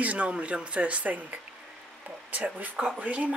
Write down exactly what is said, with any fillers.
These are normally done first thing, but uh, we've got really